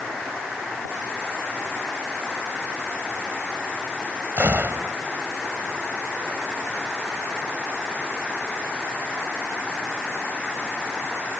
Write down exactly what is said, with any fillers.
(no speech)